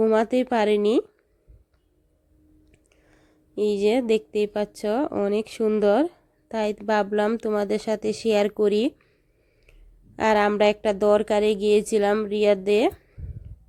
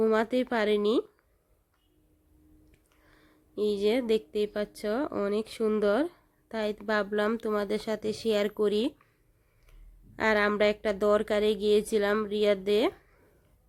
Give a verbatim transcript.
ঘুমাতেই পারিনি। এই যে দেখতেই পাচ্ছ অনেক সুন্দর, তাই ভাবলাম তোমাদের সাথে শেয়ার করি। আর আমরা একটা দরকারে গিয়েছিলাম রিয়াদে,